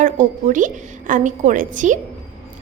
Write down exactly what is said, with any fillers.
আর ওপরই আমি করেছি